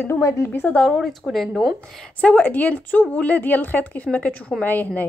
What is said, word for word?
عندهم هذه البيسه ضروري تكون عندهم، سواء ديال الثوب ولا ديال الخيط كيف ما كتشوفوا معايا هنايا.